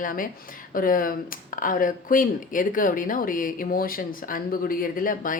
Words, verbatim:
எல்லாமே ஒரு ஒரு குயின் எதுக்கு அப்படின்னா ஒரு எமோஷன்ஸ் அன்பு குடிக்கிறதுல பய